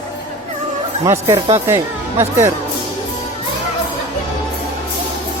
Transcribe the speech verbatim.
Masker pakai, masker.